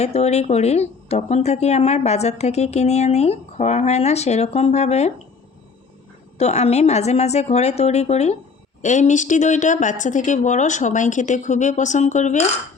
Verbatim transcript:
তৈরি করি তখন থেকে আমার বাজার থেকে কিনে আনি খাওয়া হয় না সেরকমভাবে, তো আমি মাঝে মাঝে ঘরে তৈরি করি। এই মিষ্টি দইটা বাচ্চা থেকে বড় সবাই খেতে খুবই পছন্দ করবে।